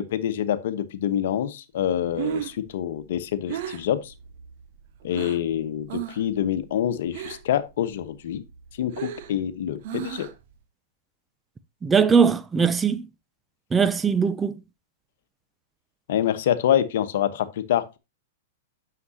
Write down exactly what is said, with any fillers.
P D G d'Apple depuis deux mille onze, heu, suite au décès de Steve Jobs et depuis deux mille onze et jusqu'à aujourd'hui, Tim Cook est le P D G. D'accord, merci. Merci beaucoup. Allez, merci à toi et puis on se rattrape plus tard.